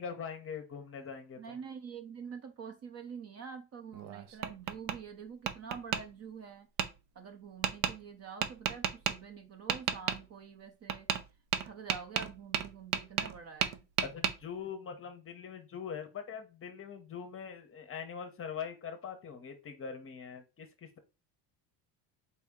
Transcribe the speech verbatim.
कर पाएंगे, घूमने जाएंगे नहीं तो। नहीं, ये एक दिन में तो पॉसिबल ही नहीं है आपका घूमना। बस इतना जू भी है, देखो कितना बड़ा जू है। अगर घूमने के लिए जाओ तो पता है सुबह निकलो, शाम को ही वैसे थक जाओगे आप घूमते घूमते, इतना बड़ा है। अच्छा जू मतलब दिल्ली में जू है, बट यार दिल्ली में जू में एनिमल सरवाइव कर पाते होंगे, इतनी गर्मी है, किस किस